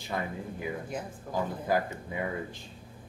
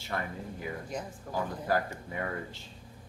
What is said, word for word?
chime in here yes, on the ahead. fact of marriage